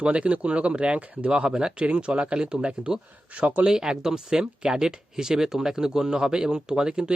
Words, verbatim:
তোমাদের কিন্তু কোনো রকম র্যাঙ্ক দেওয়া হবে না। ট্রেনিং চলাকালীন তোমরা কিন্তু সকলেই একদম সেম ক্যাডেট হিসেবে তোমরা কিন্তু গণ্য হবে এবং তোমাদের কিন্তু